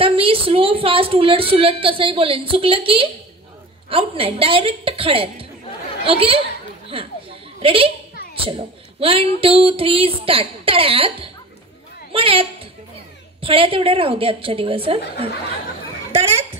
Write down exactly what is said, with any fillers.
तर मी slow fast उलट सुलट कसंही बोलेन, चुकलं की आउट नाही, डायरेक्ट खड्यात. ओके हा रेडी, चलो वन टू थ्री स्टार्ट. तळ्यात मळ्यात, फळ्यात एवढ्या राहू दे आजच्या दिवस. तळ्यात